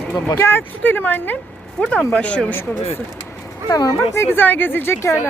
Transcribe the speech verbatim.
Gel tut elim annem. Buradan başlıyormuş babası. Evet. Tamam bak ne güzel gezilecek yerler.